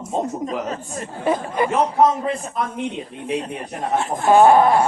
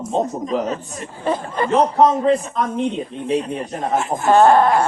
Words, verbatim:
Multiple words. Your Congress immediately made me a general officer.